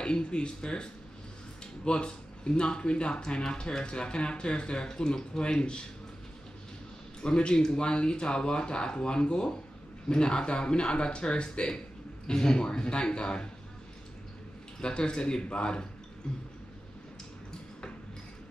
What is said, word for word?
increased thirst, but not with that kind of thirst. That kind of thirst I couldn't quench. When I drink one liter of water at one go, I mm. not have not have thirsty anymore. Mm-hmm. Thank God. That thirst I did bad.